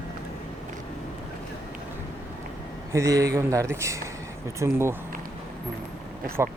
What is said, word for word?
Hediyeye gönderdik. Bütün bu ufak